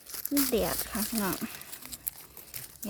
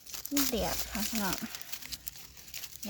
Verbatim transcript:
นี่เดือดค่ะพี่น้อง